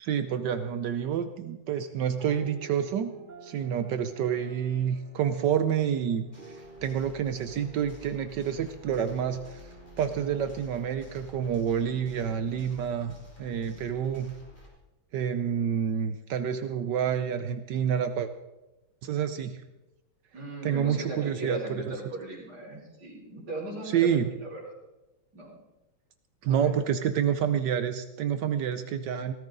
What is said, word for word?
Sí, porque a donde vivo, pues no estoy dichoso, sino, pero estoy conforme y tengo lo que necesito y que me quiero es explorar más partes de Latinoamérica como Bolivia, Lima, eh, Perú, em, tal vez Uruguay, Argentina, La Paz, cosas así. Mm, me Tengo parece que mucha también quiero curiosidad por también esas estar por sitios. Lima, ¿eh? Sí. ¿De dónde sos? Pero Sí, la verdad. No. A no, ver. porque es que tengo familiares, tengo familiares que ya